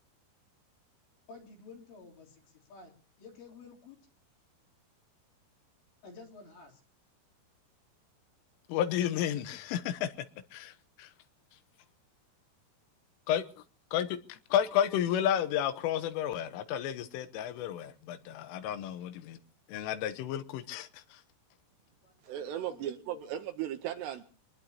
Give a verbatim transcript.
What did winter over sixty-five? Yeke will quit? I just want to ask. What do you mean? They are across everywhere. At Lagos State, they're everywhere. But uh, I don't know what you mean. And that you will quit. I'm not being a channel.